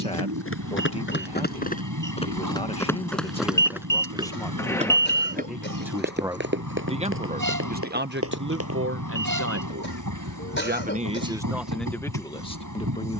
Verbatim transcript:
sad, or deeply happy, but he was not ashamed of the tears that brought the smut to his eyes and the aching to his throat. The emperor is the object to live for and to die for. The Japanese is not an individualist, and it brings